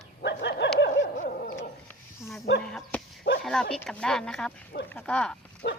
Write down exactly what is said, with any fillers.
มาดูนะครับให้เราพลิกกลับด้านนะครับแล้วก็